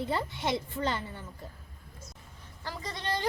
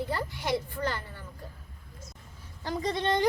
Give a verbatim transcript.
അധികം ഹെൽപ്ഫുൾ ആണ് നമുക്ക് നമുക്കിതിനൊരു